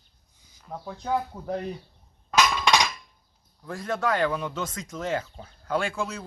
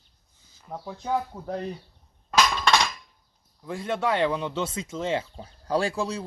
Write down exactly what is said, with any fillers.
на початку, да і виглядає воно досить легко. Але коли